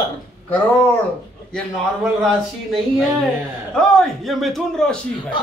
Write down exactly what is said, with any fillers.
करोड़ ये नॉर्मल राशि नहीं है। ओ, ये मिथुन राशि है।